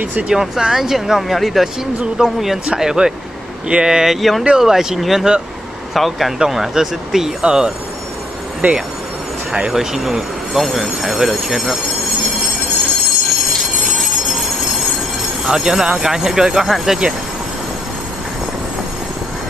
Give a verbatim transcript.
这次基隆三线到苗栗的新竹动物园彩绘，也用六百型原车，超感动啊！这是第二辆彩绘新竹动物园彩绘的圈了。好，今天大家感谢各位观看，再见。